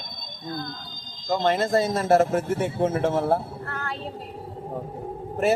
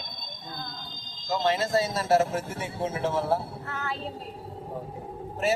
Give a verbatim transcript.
So minus అయిందంటారా ప్రకృతి ఎక్కువ ఉండటం వల్ల?